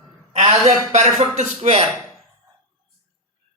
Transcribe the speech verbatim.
as a perfect square.